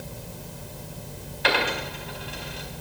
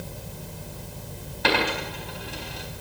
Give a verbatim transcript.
(no speech)